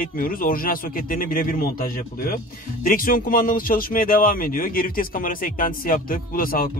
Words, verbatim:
etmiyoruz. Orijinal soketlerine birebir montaj yapılıyor. Direksiyon kumandamız çalışmaya devam ediyor. Geri vites kamerası eklentisi yaptık. Bu da sağlıklı